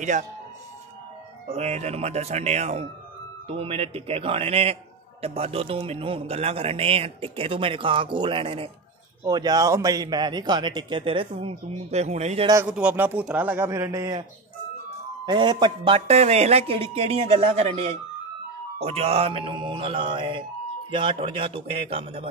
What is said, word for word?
जा ओए तेन मैं दसन दिया हूँ तू मेरे टिक्के खाने ने ते बादो तू मैनू हुण गल्लां करने टिक्के तू मेरे खा खू लैने ने ओ जा ओ भाई मैं नहीं खाने टिक्के तेरे तू तू ते हुणे ही जेड़ा तू अपना भूतरा लगा फिरन डे है ए बट वेख लै केड़ी केड़ियां गल्लां करन डे ओ जा मैनू मूँह ना ला जा टुर जा तू किसे कम्म दे